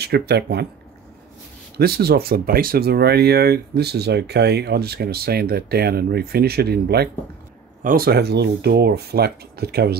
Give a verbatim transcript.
strip that one. This is off the base of the radio. This is okay. I'm just going to sand that down and refinish it in black. I also have the little door flap that covers